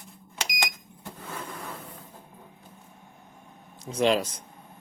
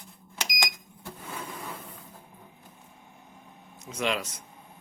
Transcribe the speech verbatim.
Зараз.